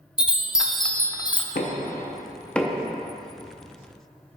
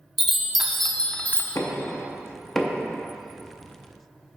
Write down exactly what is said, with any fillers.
(no speech)